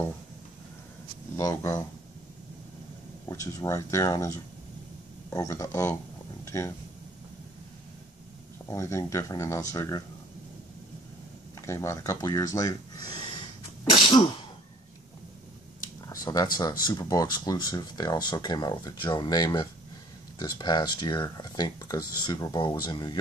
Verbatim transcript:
logo, which is right there on his over the O on ten. It's the only thing different in those figures. Came out a couple years later. So that's a Super Bowl exclusive. They also came out with a Joe Namath this past year, I think because the Super Bowl was in New York.